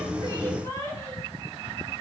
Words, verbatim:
(no speech)